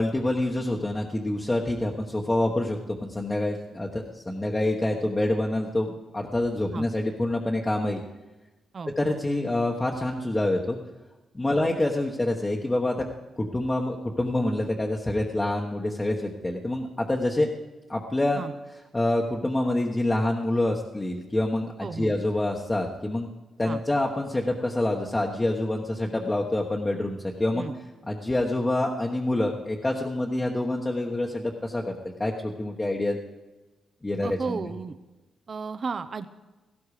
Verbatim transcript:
Multiple uses होतं ना, की दिवसा ठीक आहे आपण सोफा वापरू शकतो, पण संध्याकाळी आता संध्याकाळी काय तो बेड बनल तो अर्थातच हां, झोपण्यासाठी पूर्णपणे काम येईल. तर हो. खरंच ही अ, फार छान सुझाव आहे तो. मला एक असं विचारायचं आहे, की बाबा आता कुटुंबा कुटुंब म्हटलं तर काय तर सगळेच लहान-मोठे सगळेच व्यक्ती आले. तर मग आता जसे आपल्या हां. अ, कुटुंबामध्ये जी लहान मुलं असतील किंवा मग हो, हो. आजी-आजोबा असतात, की मग हां. त्यांचा आपण सेटअप कसा लावतो? जसं आजी-आजोबांचा सेटअप लावतोय आपण बेडरूमचा किंवा मग हं. आजी-आजोबा आणि मुलं एकाच रूममध्ये ह्या दोघांचा वेगवेगळा सेटअप कसा करता येईल? काय छोटी-मोठी आयडिया अ, येणार हो. याच्यामध्ये? अ, हां.